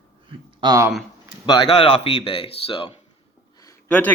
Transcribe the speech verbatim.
Um, but I got it off eBay, so.